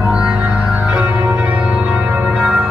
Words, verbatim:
(no speech)